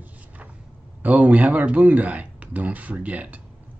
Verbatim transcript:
Oh, we have our Boondai. Don't forget.